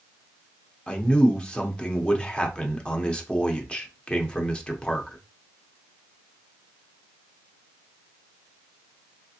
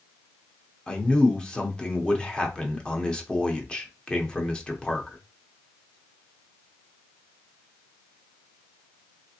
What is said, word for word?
"I knew something would happen on this voyage," came from Mister Parker.